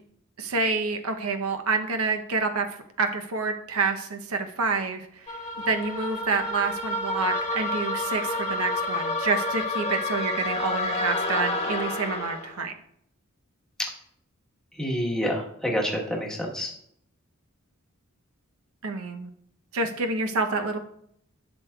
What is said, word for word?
say, okay, well, I'm gonna get up af- after four tasks instead of five, then you move that last one block and do six for the next one, just to keep it so you're getting all of your tasks done in the same amount of time. Yeah, I gotcha. That makes sense. I mean, just giving yourself that little